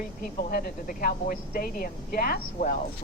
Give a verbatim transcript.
Three people headed to the Cowboys Stadium gas wells.